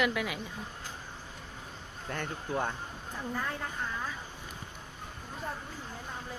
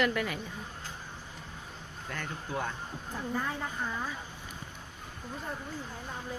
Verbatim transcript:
เดินไปไหนนะคะจะให้ทุกตัวจับได้นะคะคุณผู้ชายคุณผู้หญิงแนะนำเลย